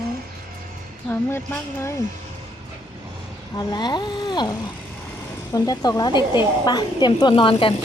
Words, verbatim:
ฟ้ามืดมากเลยเอาแล้วฝนจะตกแล้วเด็กๆไปเตรียมตัวนอนกัน